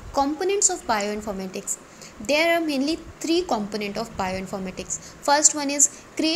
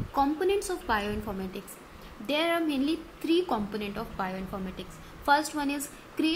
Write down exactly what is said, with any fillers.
Components of bioinformatics. There are mainly three components of bioinformatics. First one is create